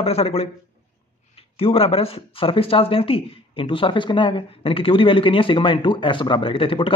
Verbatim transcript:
बराबर साडे कोले क्यू बराबर है surface charge density into surface कितना है यानी कि क्यू की वैल्यू कितनी है सिग्मा इंटू एस बराबर है तो इत्थे पुट